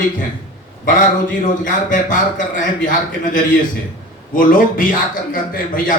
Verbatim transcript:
ठीक है, बड़ा रोजी रोजगार व्यापार कर रहे हैं बिहार के नजरिए से, वो लोग भी आकर कहते हैं भैया